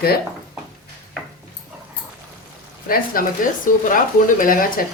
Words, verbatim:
friends நமக்கு சூப்பராக பூண்டு மிளகாய் சட்னி